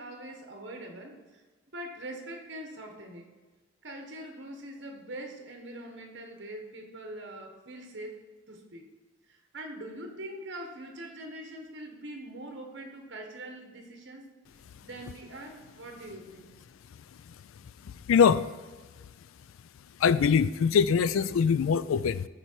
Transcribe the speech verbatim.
always avoidable, but respect can soften it. Culture growth is the best environmental where people uh, feel safe to speak. And do you think uh, future generations will be more open to cultural decisions than we are? What do you think? You know, I believe future generations will be more open